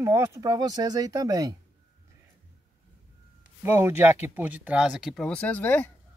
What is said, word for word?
Mostro para vocês aí também. Vou rodear aqui por detrás aqui para vocês verem.